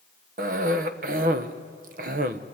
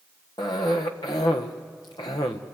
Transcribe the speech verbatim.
(no speech)